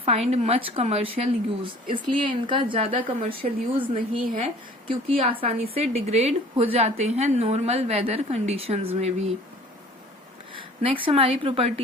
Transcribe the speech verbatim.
Find much commercial use, इसलिए इनका ज्यादा कमर्शियल यूज नहीं है क्योंकि आसानी से डिग्रेड हो जाते हैं नॉर्मल वेदर कंडीशंस में भी। नेक्स्ट हमारी प्रॉपर्टी